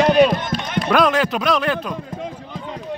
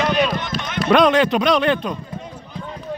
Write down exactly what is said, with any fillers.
Bravo Leto, bravo Leto!